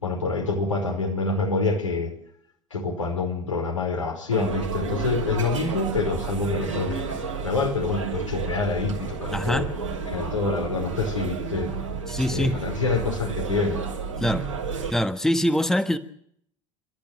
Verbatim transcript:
bueno, por ahí te ocupa también menos memoria que, que ocupando un programa de grabación, ¿viste? Entonces es lo mismo, pero es algo que no grabar, pero bueno, no chupear ahí. Ajá. Todo, la verdad, no sé si te, sí, sí. Hacía las cosas que tiene. Claro, claro. Sí, sí, vos sabés que